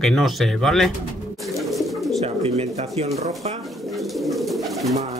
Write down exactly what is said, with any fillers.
Que no sé, ¿vale? O sea, pigmentación roja más